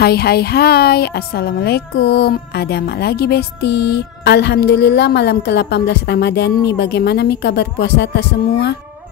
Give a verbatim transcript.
Hai hai hai, assalamualaikum. Ada mak lagi besti. Alhamdulillah malam ke delapan belas Ramadan mi, bagaimana mi kabar puasa tak semua?